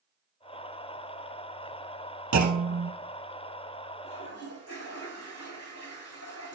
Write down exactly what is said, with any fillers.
(no speech)